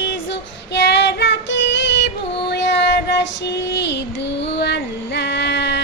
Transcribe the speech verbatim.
ya Raqibu ya Rashidu Allah.